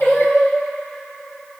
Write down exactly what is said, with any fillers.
(no speech)